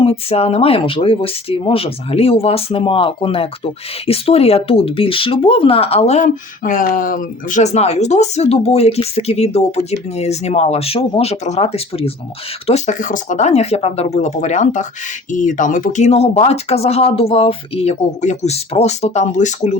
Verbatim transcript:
немає можливості, може взагалі у вас нема конекту. Історія тут більш любовна, але е, вже знаю з досвіду, бо якісь такі відео подібні знімала, що може програтись по-різному. Хтось в таких розкладаннях, я правда робила по варіантах, і там і покійного батька загадував, і яку, якусь просто там близьку людину